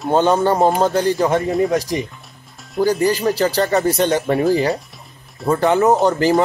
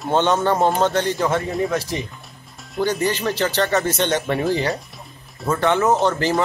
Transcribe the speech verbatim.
मौलाना मोहम्मद अली जौहर university पूरे देश में चर्चा का विषय बनी हुई है। घोटालों और बेईमानी